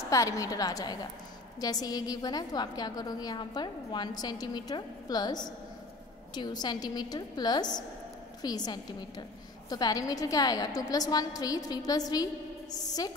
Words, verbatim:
Perimeter आ जाएगा। जैसे ये गिवन है तो आप क्या करोगे, यहाँ पर one centimetre plus two centimetre plus three centimetre, तो पैरीमीटर क्या आएगा, two plus one three, three plus three six,